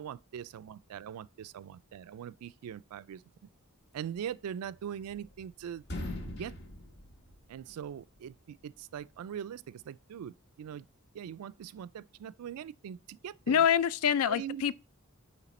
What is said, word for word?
I want this, I want that, I want this, I want that. I want to be here in five years. And yet they're not doing anything to get. And so it it's like unrealistic. It's like, dude, you know, yeah, you want this, you want that, but you're not doing anything to get there. No, I understand that. Like the people